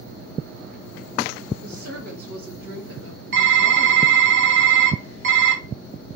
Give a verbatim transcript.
The servants wasn't drinking them.